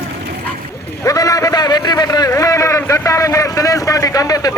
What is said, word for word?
முதலாவதா வெற்றி பெற்ற உமையமாறன் கட்டாளங்குளம் தினேஷ் பாண்டி கம்பத்து